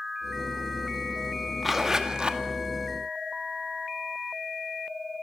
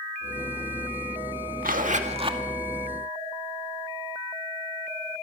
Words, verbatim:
(no speech)